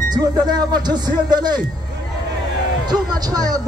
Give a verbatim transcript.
Tuendelee ama tusiendelee? Too much fire.